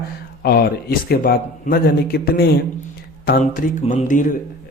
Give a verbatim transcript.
और इसके बाद न जाने कितने तांत्रिक मंदिर